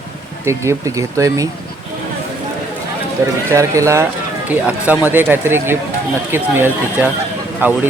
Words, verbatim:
ते गिफ्ट घेतो आहे मी. तर विचार केला की अक्सामध्ये काहीतरी गिफ्ट नक्कीच मिळेल तिच्या आवडी.